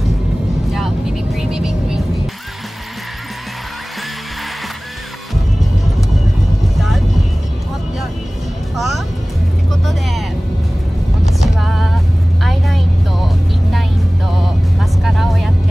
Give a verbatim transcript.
Yeah, maybe green, maybe green, green. Done? What? Yeah. Huh? ってことで、私はアイラインとインラインとマスカラをやって